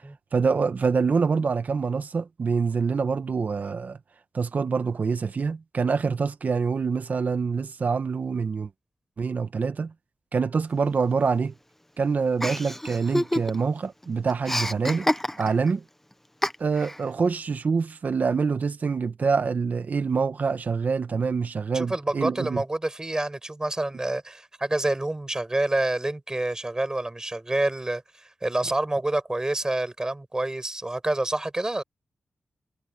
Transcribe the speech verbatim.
فده فدلونا برضو على كام منصة بينزل لنا برضو آه، تاسكات برضو كويسة فيها. كان آخر تاسك يعني يقول مثلا لسه عامله من يومين أو ثلاثة. كان التاسك برضو عبارة عن إيه؟ كان آه، باعت لك آه، لينك آه، موقع بتاع حجز فنادق عالمي. آه، خش شوف اللي اعمل له تيستنج بتاع ال- ايه الموقع شغال تمام مش تشوف شغال ايه البجات اللي ال- موجودة فيه، يعني تشوف مثلا آه، حاجة زي الهوم شغالة، لينك آه، شغال ولا مش شغال، آه، الأسعار موجودة كويسة، الكلام كويس، وهكذا، صح كده؟